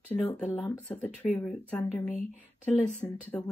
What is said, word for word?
to note the lumps of the tree roots under me, to listen to the wind.